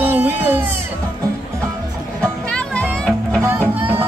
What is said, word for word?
Hello, Wiz.